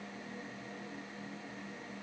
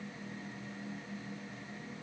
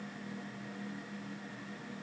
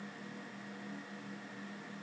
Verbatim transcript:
(no speech)